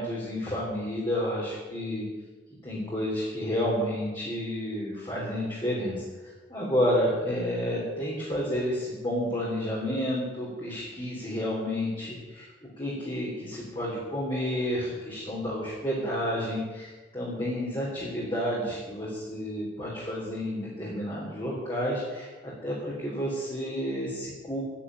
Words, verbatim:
em família, eu acho que que tem coisas que realmente fazem a diferença. Agora, eh, tente fazer esse bom planejamento, pesquise realmente o que que que se pode comer, a questão da hospedagem, também as atividades que você pode fazer em determinados locais, até para que você se